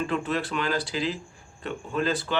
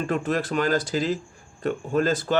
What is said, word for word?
into two x minus three whole square